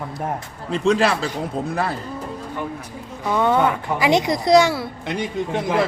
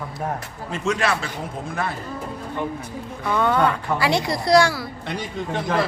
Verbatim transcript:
ทำได้มีพื้นราบเป็นของผมได้เข้าทางนี้อ๋ออันนี้คือเครื่องอันนี้คือเครื่องย่อย